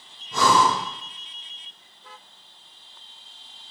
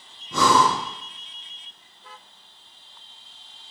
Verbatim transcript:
(no speech)